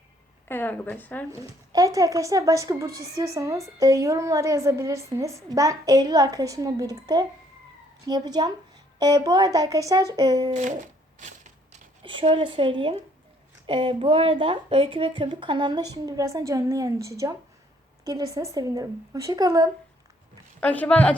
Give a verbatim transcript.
Evet arkadaşlar. Evet arkadaşlar, başka burç istiyorsanız e, yorumlara yazabilirsiniz. Ben Eylül arkadaşımla birlikte yapacağım. E, bu arada arkadaşlar e, şöyle söyleyeyim. E, bu arada Öykü ve Köpük kanalında şimdi birazdan canlı yayın açacağım. Gelirseniz sevinirim. Hoşçakalın. Öykü ben